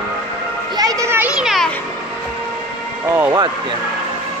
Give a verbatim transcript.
I adrenalina! O, ładnie.